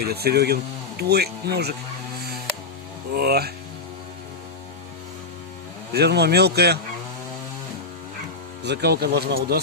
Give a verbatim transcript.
Серегин твой ножик. О. Зерно мелкое. Закалка должна удастся.